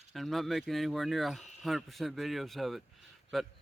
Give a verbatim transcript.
I'm not making anywhere near a hundred percent videos of it, but